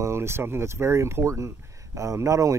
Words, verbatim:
Is something that's very important, um, not only